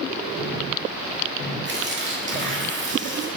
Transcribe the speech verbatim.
(no speech)